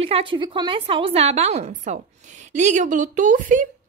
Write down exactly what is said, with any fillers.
aplicativo e começar a usar a balança, ó. Ligue o Bluetooth